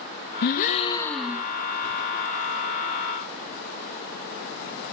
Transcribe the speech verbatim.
(no speech)